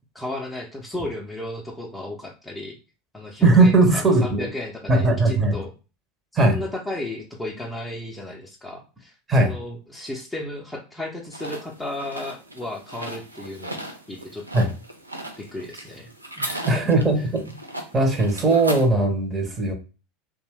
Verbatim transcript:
変わらない、多分送料無料のところが多かったり、あのひゃくえんとか300そうですね。円とかはいできちはいはいはい。っと、そんなはい。高いとこ行かないじゃないですか。そはい。のシステム、は配達する方は変わるっていうのを聞いてちょっとはい。びっくりですね。確かにそうなんですよ。